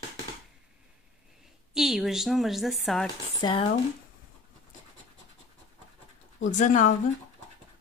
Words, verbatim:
E os números da sorte são o dezanove,